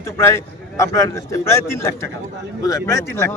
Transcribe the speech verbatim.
তো প্রায় আপনার প্রায় তিন লাখ টাকা বোঝায় প্রায় তিন লাখ